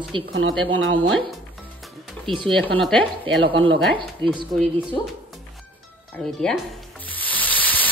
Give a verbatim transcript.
ষ্টিকখনতে বনাও মই টিস্যু এখনতে তেল অকন লগাই গ্ৰীছ কৰি দিছো আৰু এতিয়া